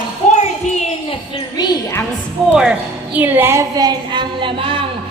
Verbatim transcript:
fourteen three ang score, eleven ang lamang.